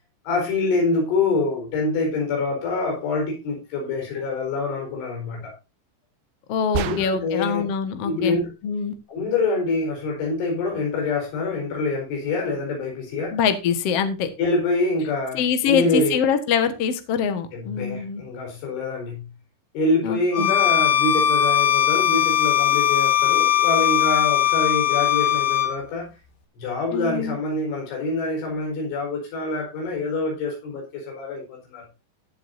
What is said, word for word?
ఆ ఫీల్డ్ ఎందుకు టెన్త్ అయిపోయిన తర్వాత పాలిటెక్నిక్ బేస్డ్‌గా వెళ్దామని అనుకున్నాననమాట. ఓకే. ఎందుకంటే ఓకే. అవునవును. ఇప్పుడు ఓకే. ఎన్ హ్మ్. అందరూ అండి అసలు టెన్త్ అయిపోవడం ఇంటర్ చేస్తున్నారు. ఇంటర్‌లో ఎంపీసీయా లేదంటే బైపీసీయా బైపీసీ అంతే. ఎళ్ళిపోయి ఇంకా సీఈసీ, హెచ్‌ఈసీ ఇంజినీరింగ్. గూడా అసలెవరు తీసుకోరేమో. ఎబ్బే! హ్మ్. ఇంక అస్సలు లేదండి. ఎళ్ళిపోయి ఓకే. ఇంకా బీటెక్‌లో జాయిన్ అయిపోతారు. బీటెక్‌లో కంప్లీట్ చేసేస్తారు. వాళ్ళు ఇంకా ఒకసారి గ్రాడ్యుయేషన్ అయిపోయిన తర్వాత జాబ్ దానికి హ్మ్. సంబంధించి మనం చదివిన దానికి సంబంధించిన జాబ్ వచ్చినా లేకపోయినా ఏదో ఒకటి చేసుకొని బతికేసేలాగా అయిపోతున్నారు.